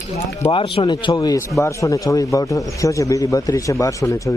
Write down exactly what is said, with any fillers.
બારસો ને છવ્વીસ બારસો ને છવ્વીસ ભાવ થયો છે. બીડી બત્રીસ છે બારસો ને છવ્વીસ.